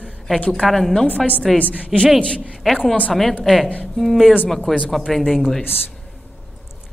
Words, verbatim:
É que o cara não faz três. E, gente, é com lançamento? É. Mesma coisa com aprender inglês.